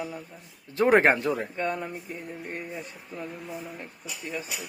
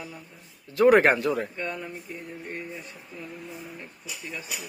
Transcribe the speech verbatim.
जोरे गान जोरे गान আমি কে যাবে এই স্বপ্নের মন অনেক ক্ষতি আছে